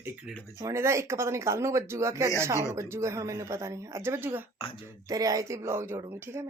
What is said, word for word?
ਇੱਕ ਡੇਢ ਵਜੇ। ਹੁਣ ਇਹਦਾ ਇੱਕ ਪਤਾ ਨਹੀਂ ਕੱਲ ਨੂੰ ਵੱਜੂਗਾ ਕਿ ਅੱਜ ਸ਼ਾਮ ਨੂੰ ਵੱਜੂਗਾ, ਹੁਣ ਮੈਨੂੰ ਪਤਾ ਨਹੀਂ। ਅੱਜ ਵੱਜੂਗਾ? ਤੇਰੇ ਆਏ ਤੇ ਬਲੌਗ ਜੋੜੂੰਗੀ, ਠੀਕ ਹੈ।